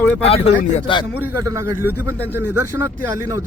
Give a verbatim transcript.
कावळे पाटील समोर ही घटना घडली होती, पण त्यांच्या निदर्शनात ती आली नव्हती.